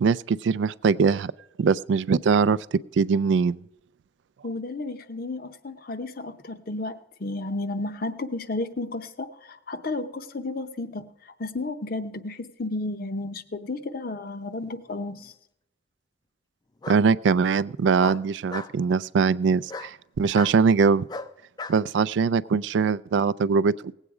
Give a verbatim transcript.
ناس كتير محتاجاها بس مش بتعرف تبتدي منين. وده اللي بيخلّيني أصلًا حريصة أكتر دلوقتي، يعني لمّا حد بيشاركني قصة حتى لو القصة دي بسيطة، أسمعه بجد باحس بيه، يعني مش بادّيه كده رَد وخلاص. أنا كمان بقى عندي شغف إني أسمع الناس، مش عشان أجاوب بس عشان أكون شاهد على تجربتهم.